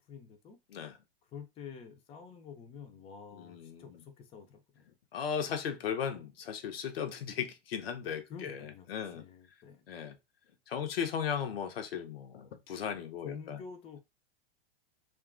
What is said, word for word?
커플인데도 네. 그럴 때 싸우는 거 보면 와 진짜 음. 무섭게 싸우더라고요. 아 사실 별반 사실 쓸데없는 얘기긴 한데 그게. 그러니깐요 예. 사실. 네. 예. 정치 성향은 뭐 사실 뭐 부산이고 약간 종교도